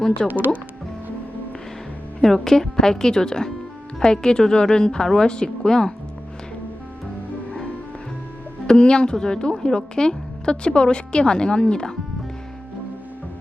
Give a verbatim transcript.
기본적으로 이렇게 밝기 조절, 밝기 조절은 바로 할 수 있고요. 음량 조절도 이렇게 터치바로 쉽게 가능합니다.